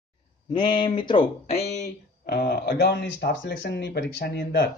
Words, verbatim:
ने मित्रों अहीं अगाउनी स्टाफ सिलेक्शननी परीक्षानी अंदर